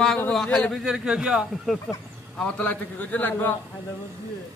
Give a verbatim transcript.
Aku bawa kali bicara kaya dia. Awak telah cekik kerja lagi.